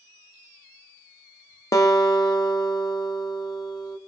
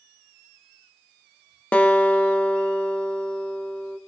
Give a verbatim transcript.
(no speech)